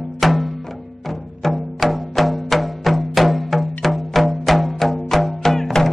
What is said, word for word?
(no speech)